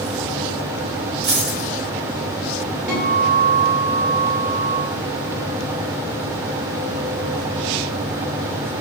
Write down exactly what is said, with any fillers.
(no speech)